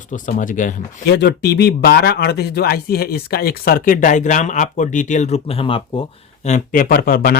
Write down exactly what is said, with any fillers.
तो समझ गए हम। यह जो टी बी बारह अड़तीस जो आईसी है इसका एक सर्किट डायग्राम आपको डिटेल रूप में हम आपको पेपर पर बना